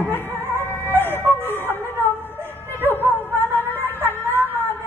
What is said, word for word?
(no speech)